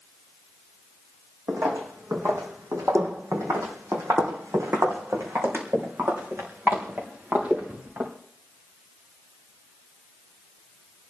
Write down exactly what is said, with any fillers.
(no speech)